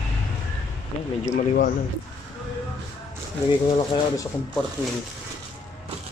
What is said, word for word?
Medyo maliwanag. Lagay ko na lang kaya sa compartment.